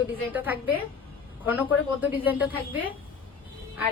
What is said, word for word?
ডিজাইনটা থাকবে, ঘন করে পদ্ম ডিজাইনটা থাকবে। আর